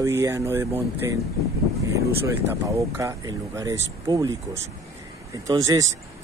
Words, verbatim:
Todavía no desmonten el uso del tapaboca en lugares públicos. Entonces,